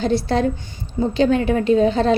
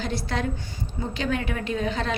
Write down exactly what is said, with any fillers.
వ్యవహరిస్తారు. ముఖ్యమైనటువంటి వ్యవహారాలు